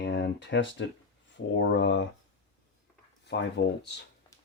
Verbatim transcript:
and test it for uh, five volts.